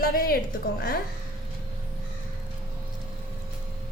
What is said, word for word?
நல்லாவே எடுத்துக்கோங்க.